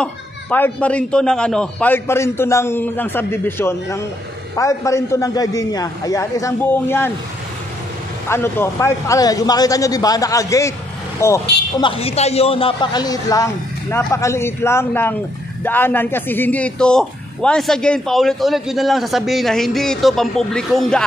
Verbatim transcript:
part pa rin to ng ano, part pa rin to ng, ng subdivision, ng, part pa rin to ng gardenia. Ayan, isang buong yan. Ano to, part, ano, yung makita nyo diba, naka-gate. O, kung makikita nyo, napakaliit lang. Napakaliit lang ng daanan kasi hindi ito, once again, paulit-ulit yun na lang sasabihin na hindi ito pampublikong daan.